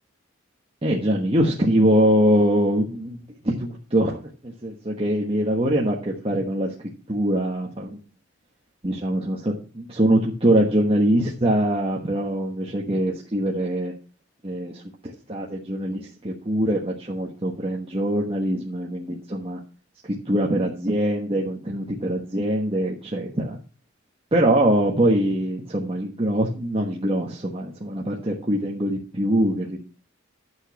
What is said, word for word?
Eh Gianni, io scrivo di tutto, nel senso che i miei lavori hanno a che fare con la scrittura, fa- diciamo, sono stato, sono tuttora giornalista, però invece che scrivere eh, su testate giornalistiche pure, faccio molto brand journalism, quindi insomma scrittura per aziende, contenuti per aziende, eccetera. Però poi, insomma, il grosso, non il grosso, ma insomma la parte a cui tengo di più, che ri-